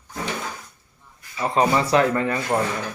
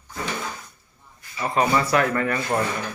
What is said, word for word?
เอาเข้ามาใส่มายังก่อนครับ